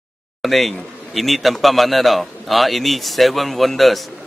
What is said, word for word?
Morning. Ini tempat mana tau? Ha, ini Seven Wonders.